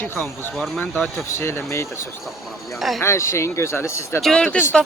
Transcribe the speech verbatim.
Kampus var. Mən daha tövsiyə eləməyi də söz tapmıram. Yəni hər şeyin gözəli sizdə. Gördünüz bax